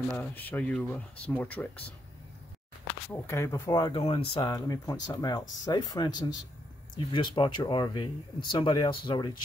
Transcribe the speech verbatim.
and uh, show you uh, some more tricks. Okay, before I go inside, let me point something out. Say, for instance, you've just bought your R V and somebody else has already